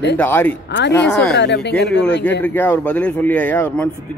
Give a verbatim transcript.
ஆரி ஆரியே சொல்றாரு அப்படிங்க கேள்வி கேட்டிருக்கே அவர் பதிலே சொல்லியா அவர் மனசு